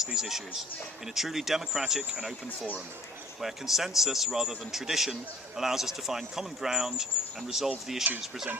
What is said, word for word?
these issues in a truly democratic and open forum, where consensus rather than tradition allows us to find common ground and resolve the issues presented.